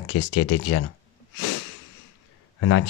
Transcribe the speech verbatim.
Chestie de genul. În